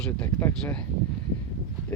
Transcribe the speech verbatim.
użytek. Także